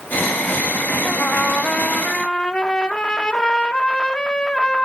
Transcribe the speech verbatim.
(no speech)